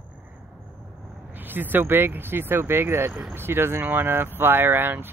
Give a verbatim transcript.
She's so big, she's so big that she doesn't want to fly around.